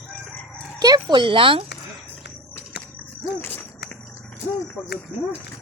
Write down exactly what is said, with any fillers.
Careful lang. Pagod mo.